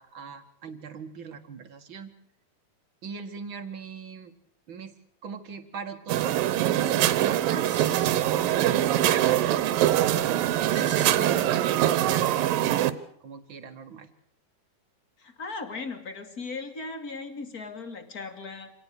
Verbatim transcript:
a, a interrumpir la conversación. Y el señor me, me como que paró todo. Como que era normal. Ah, bueno, pero si él ya había iniciado la charla